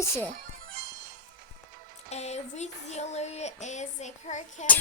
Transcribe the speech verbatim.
Ee, videoları izlerken